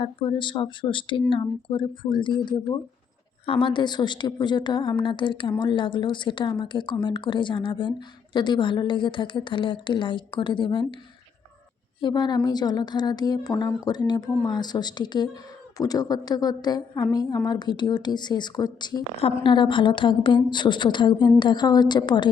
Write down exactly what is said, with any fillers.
তারপরে সব ষষ্ঠীর নাম করে ফুল দিয়ে দেব। আমাদের ষষ্ঠী পুজোটা আপনাদের কেমন লাগলো সেটা আমাকে কমেন্ট করে জানাবেন। যদি ভালো লেগে থাকে তাহলে একটি লাইক করে দেবেন। এবার আমি জলধারা দিয়ে প্রণাম করে নেব মা ষষ্ঠীকে। পুজো করতে করতে আমি আমার ভিডিওটি শেষ করছি। আপনারা ভালো থাকবেন, সুস্থ থাকবেন। দেখা হচ্ছে পরে।